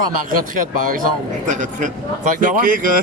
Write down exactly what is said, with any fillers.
À ma retraite, par exemple. Ta retraite? Fait que